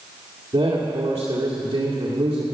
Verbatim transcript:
Then, of course, there is the danger of losing